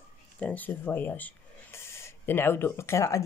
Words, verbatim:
dans ce voyage. نعاودوا القراءة